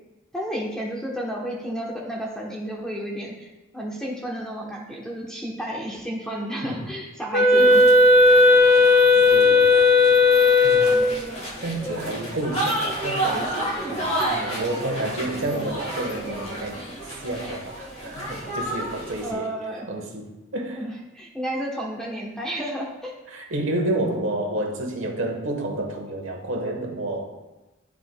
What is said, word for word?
但是以前就是真的会听到这个那个声音，就会有一点很兴奋的那种感觉，就是期待兴奋的小孩子。就是有这一些东西，应该是同一个年代的。因因为我我我之前有跟不同的朋友聊过的，我